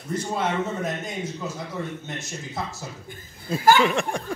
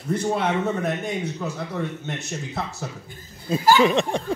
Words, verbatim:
The reason why I remember that name is because I thought it meant Chevy cocksucker.